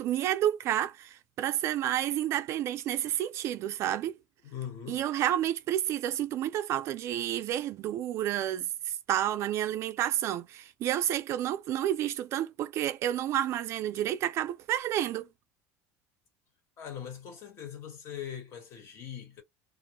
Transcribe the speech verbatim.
me educar para ser mais independente nesse sentido, sabe? Uhum. E eu realmente preciso, eu sinto muita falta de verduras, tal, na minha alimentação. E eu sei que eu não, não invisto tanto porque eu não armazeno direito e acabo perdendo. Ah, não, mas com certeza você, com essas dicas,